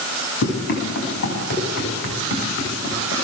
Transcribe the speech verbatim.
(no speech)